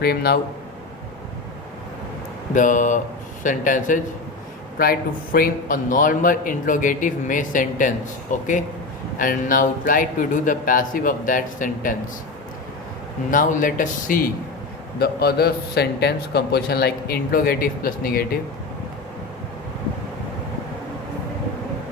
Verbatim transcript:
frame now the sentences. Try to frame a normal interrogative may sentence, okay, and now try to do the passive of that sentence. Now let us see the other sentence composition like interrogative plus negative.